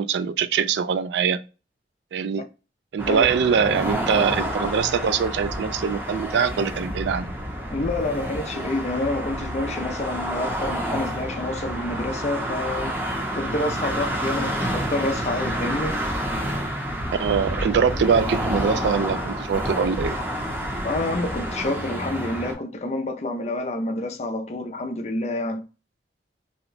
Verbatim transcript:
سندوتشات شيبسي واخدها معايا، فاهمني؟ انت بقى ايه ال- يعني انت انت مدرستك اصلا كانت في نفس المكان بتاعك ولا كانت بعيدة عنك؟ لا لا، ما كانتش بعيدة يعني. أنا ما كنتش بمشي مثلا أكتر من خمس دقايق عشان أوصل للمدرسة، فكنت بصحى براحتي يعني، ما كنتش بضطر أصحى أوي، فاهمني؟ اه انت رحت بقى اكيد في المدرسة ولا كنت شاطر ولا ايه؟ أه يا عم كنت شاطر الحمد لله، كنت كمان بطلع من الأوائل على المدرسة على طول الحمد لله يعني.